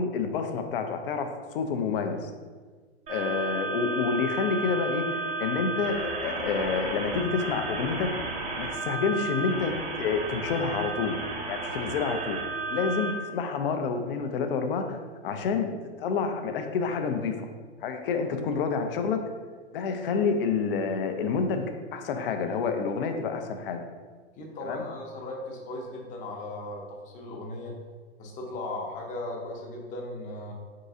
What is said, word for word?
البصمه بتاعته، هتعرف صوته مميز. آه واللي يخلي كده بقى ايه، ان انت آه لما تيجي تسمع اغنيتك ما تستعجلش ان انت تنشرها على طول، يعني مش تنزلها على طول، لازم تسمعها مره واثنين وثلاثه واربعه عشان تطلع من الاخر كده حاجه نظيفه، حاجه كده انت تكون راضي عن شغلك. ده هيخلي المنتج احسن حاجه، اللي هو الاغنيه تبقى احسن حاجه. اكيد طبعا. انا مثلا بركز كويس جدا على تفاصيل الاغنيه بس تطلع حاجه كويسه جدا.